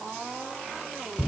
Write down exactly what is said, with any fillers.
(no speech)